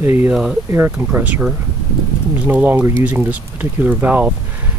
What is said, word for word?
a uh, air compressor is no longer using this particular valve.